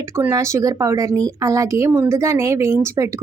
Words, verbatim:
పెట్టుకున్న షుగర్ పౌడర్ని అలాగే ముందుగానే వేయించి పెట్టుకున్న